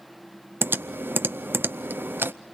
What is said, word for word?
(no speech)